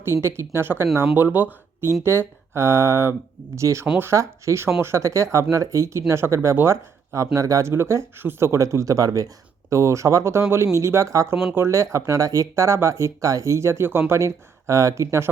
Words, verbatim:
তিনটে কীটনাশকের নাম বলবো, তিনটে যে সমস্যা সেই সমস্যা থেকে আপনার এই কীটনাশকের ব্যবহার আপনার গাছগুলোকে সুস্থ করে তুলতে পারবে। তো সবার প্রথমে বলি, মিলিবাগ আক্রমণ করলে আপনারা একতারা বা এক্কা এই জাতীয় কোম্পানির কীটনাশক